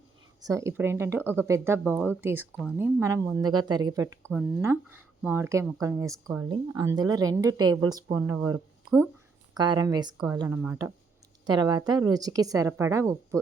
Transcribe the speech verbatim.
So ఇప్పుడు ఏంటంటే ఒక పెద్ద బౌల్ తీసుకొని మనం ముందుగా తరిగి పెట్టుకున్న మామిడికాయ ముక్కలు వేసుకోవాలి. అందులో రెండు టేబుల్ స్పూన్ల వరకు కారం వేసుకోవాలన్నమాట. తర్వాత రుచికి సరిపడా ఉప్పు